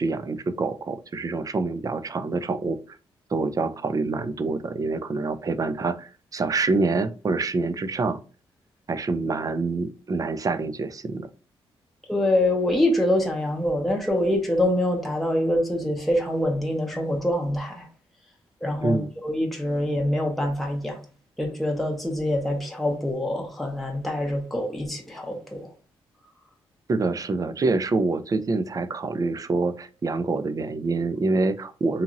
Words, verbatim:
去养一只狗狗，就是这种寿命比较长的宠物，所以我就要考虑蛮多的，因为可能要陪伴它小十年或者十年之上，还是蛮难下定决心的。对，我一直都想养狗，但是我一直都没有达到一个自己非常稳定的生活状态，然后就一直也没有办法养，就觉得自己也在漂泊，很难带着狗一起漂泊。是的，是的，这也是我最近才考虑说养狗的原因，因为我